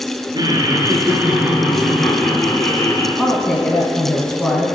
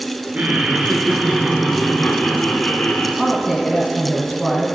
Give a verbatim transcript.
I'll take it at one hundred twenty.